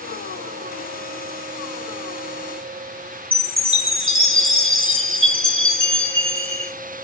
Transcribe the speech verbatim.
(no speech)